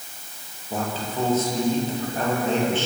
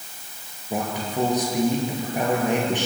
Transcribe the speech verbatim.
Dropped to full speed, the propeller made a